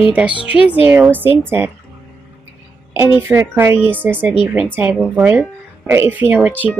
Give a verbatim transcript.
Dash three zeros instead. And if your car uses a different type of oil, or if you know a cheap